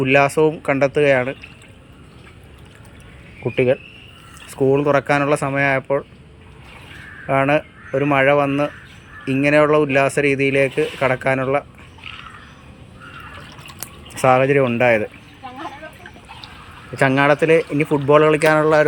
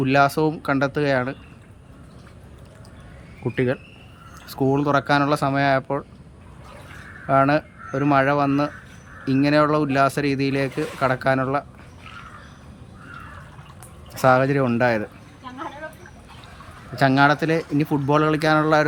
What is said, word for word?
ഉല്ലാസവും കണ്ടെത്തുകയാണ് കുട്ടികൾ. സ്കൂൾ തുറക്കാനുള്ള സമയമായപ്പോൾ ആണ് ഒരു മഴ വന്ന് ഇങ്ങനെയുള്ള ഉല്ലാസ രീതിയിലേക്ക് കടക്കാനുള്ള സാഹചര്യം ഉണ്ടായത്. ചങ്ങാടത്തിൽ ഇനി ഫുട്ബോൾ കളിക്കാനുള്ള